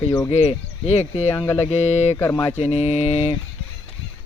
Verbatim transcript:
योगे एक ते अंगलगे कर्माचेने